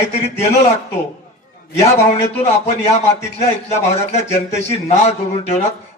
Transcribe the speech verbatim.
काहीतरी देणं लागतो या भावनेतून आपण या मातीतल्या इथल्या भागातल्या जनतेशी नाळ जोडून ठेवण्यात